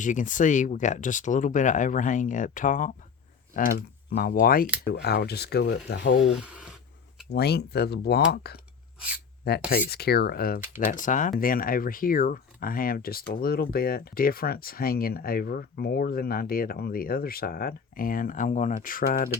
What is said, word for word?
As you can see, we got just a little bit of overhang up top of my white. I'll just go up the whole length of the block. That takes care of that side. And then over here, I have just a little bit difference hanging over, more than I did on the other side. And I'm going to try to